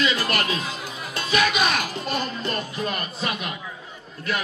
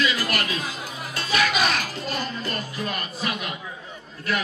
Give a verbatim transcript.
Everybody. Zaga! Oh, oh, God, Zaga.